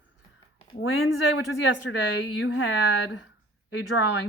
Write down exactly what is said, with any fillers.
Wednesday, which was yesterday, you had a drawing